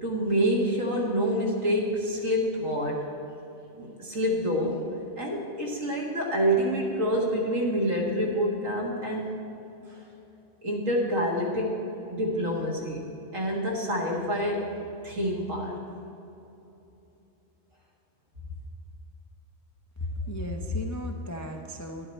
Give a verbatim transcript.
to make sure no mistake slip thought slip though. And it's like the ultimate cross between military boot camp and intergalactic diplomacy and the sci-fi theme park. Yes, you know that. So